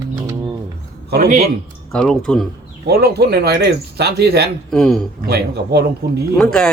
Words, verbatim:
เขาลงทุนเขาลงทุนพอลงทุนหน่อยๆได้สามสี่แสนอืมไหวมันกับพอลงทุนดีมันก็